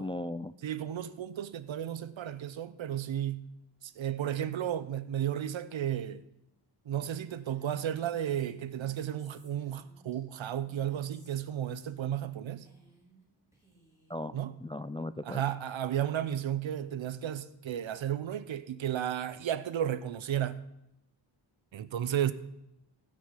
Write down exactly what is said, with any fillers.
Como, Sí, como unos puntos que todavía no sé para qué son, pero sí. Eh, por ejemplo, me, me dio risa que no sé si te tocó hacer la de que tenías que hacer un, un hu- hauki o algo así, que es como este poema japonés, no, ¿no? no, no me tocó. Ajá, a- había una misión que tenías que, has- que hacer uno y que, y que la I A te lo reconociera. Entonces,